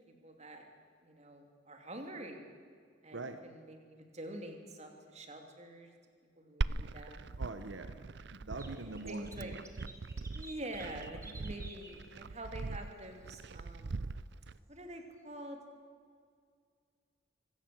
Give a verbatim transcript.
people that, you know, are hungry and you Right. can maybe even donate some to shelters, to people who need them. Oh, yeah. That'll be the number one Things like thing. yeah, like you can maybe like how they have those, um, what are they called?